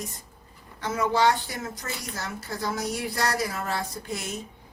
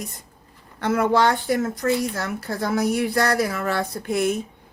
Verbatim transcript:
I'm going to wash them and freeze them because I'm going to use that in a recipe.